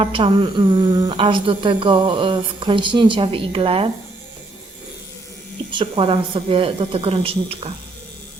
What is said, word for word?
Zaczam mm, aż do tego wklęśnięcia w iglę i przykładam sobie do tego ręczniczka.